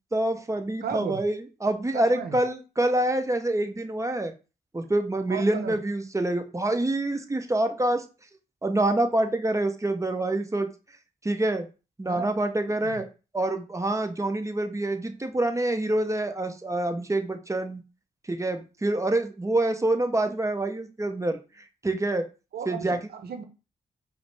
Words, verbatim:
इतना फनी था कब? भाई। अभी अरे हाँ। कल कल आया है, जैसे एक दिन हुआ है, उस पे मिलियन में व्यूज चले गए भाई। इसकी स्टार कास्ट और नाना पाटेकर है उसके अंदर भाई, सोच। ठीक है, नाना पाटेकर है और हाँ जॉनी लीवर भी है, जितने पुराने हीरोज है, अस- अभिषेक बच्चन, ठीक है, फिर अरे वो है सोनम बाजवा है भाई उसके अंदर, ठीक है, वो फिर अभिषेक जैकी अभिषेक